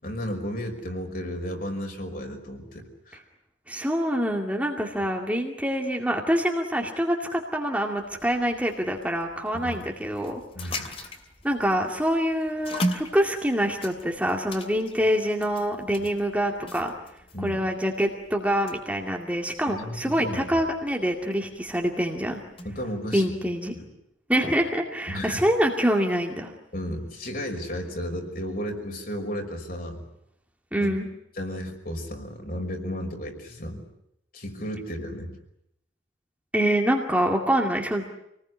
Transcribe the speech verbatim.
あんなのゴミ売って儲ける野蛮な商売だと思ってる。そうなんだ。なんかさ、ヴィンテージ、まあ私もさ、人が使ったものあんま使えないタイプだから買わないんだけど、うん、なんかそういう服好きな人ってさ、そのヴィンテージのデニムがとか、これはジャケットがみたいなんで、しかもすごい高値で取引されてんじゃん。ヴィンテージ。あ、そういうの興味ないんだ。うん、気違いでしょ、あいつら。だって汚れ、薄汚れたさ、うん。じゃない服をさ、何百万とか言ってさ、気狂ってるよね。えー、なんかわかんない。そ